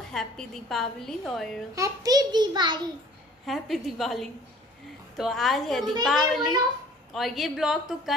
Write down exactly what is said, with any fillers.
Happy Deepawali और happy Diwali. Happy Diwali. तो आज है दीपावली और ये ब्लॉग तो